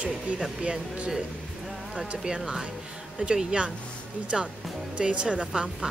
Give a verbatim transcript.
水滴的编制到这边来，那就一样依照这一侧的方法